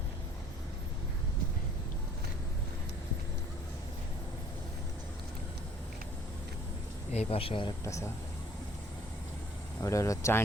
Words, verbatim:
এই পাশে আরেকটা স্যার, ওটা হলো চায়না।